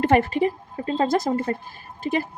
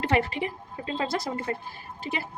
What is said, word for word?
Fifty five, ठीक है, fifteen five जा सेवेंटी फाइव, ठीक है।